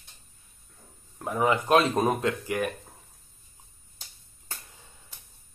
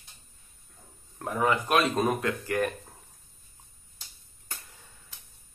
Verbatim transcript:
ma non alcolico non perché